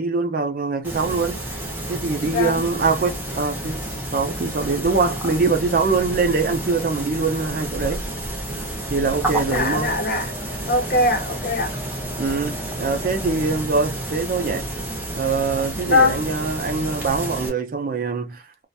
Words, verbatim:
đi luôn vào ngày thứ sáu luôn. Thế thì đi uh, à quên à, thứ sáu thứ sáu đến đúng rồi, mình đi vào thứ sáu luôn, lên đấy ăn trưa xong mình đi luôn hai chỗ đấy thì là ok rồi. Dạ, dạ, dạ. Ok ạ, ok ạ. Ừ, à, thế thì rồi thế thôi vậy. Ờ, thế thì anh anh báo mọi người xong rồi